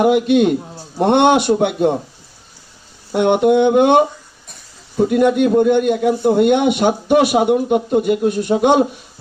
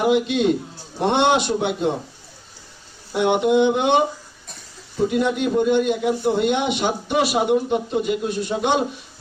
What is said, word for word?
কি মহা সৌভাগ্য। অতএব খুঁটিনাটি পরিহারি একান্ত হইয়া সাধ্য সাধন তত্ত্ব যে কিছু সকল